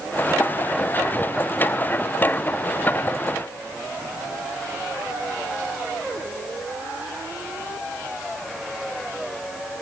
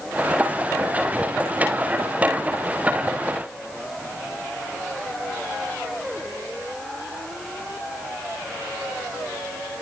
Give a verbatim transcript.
(no speech)